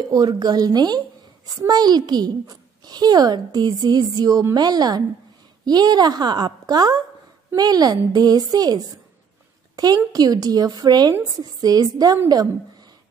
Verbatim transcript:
और गर्ल ने स्माइल की। Here this is your melon, ये रहा आपका melon, they says. Thank you dear friends, says डम डम।